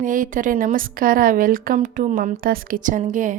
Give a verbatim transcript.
ಸ್ನೇಹಿತರೆ ನಮಸ್ಕಾರ, welcome to ಮಮತಾಸ್ ಕಿಚನ್ಗೆ.